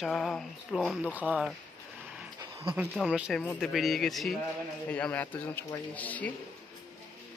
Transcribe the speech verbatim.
অন্ধকার, আমরা সেই মধ্যে বেরিয়ে গেছি। এই আমরা এতজন সবাই এসেছি।